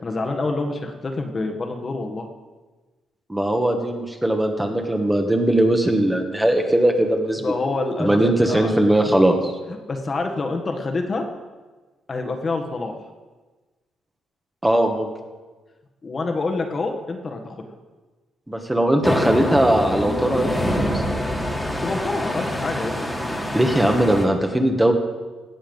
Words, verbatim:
انا زعلان قوي اللي هو مش هيختتم ببالون دور والله. ما هو دي المشكلة بقى، انت عندك لما ديمبلي وصل النهائي كده كده بنسبة فهو ثمانين الأغلب تسعين في اه المية خلاص. بس عارف لو انتر خدتها هيبقى فيها لصلاح. اه ممكن. وانا بقول لك اهو انتر هتاخدها. بس لو انتر خدتها لو طارق هيبقى خلاص. يبقى خلاص ما خدتش حاجه يعني. ليه يا عم؟ ده من هدافين الدوري.